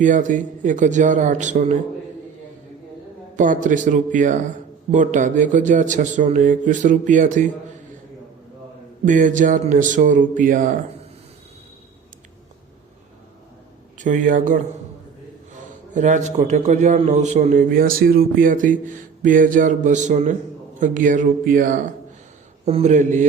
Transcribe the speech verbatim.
રૂપિયાથી એક હજાર આઠસો ને પાંત્રીસ રૂપિયા। બોટાદ એક હજાર છસો ને એકવીસ રૂપિયાથી બે હજાર ને સો રૂપિયા। જોઈએ આગળ, રાજકોટ એક હજાર નવસો ને બ્યાસી રૂપિયાથી બે હજાર બસો ને અગિયાર રૂપિયા। અમરેલી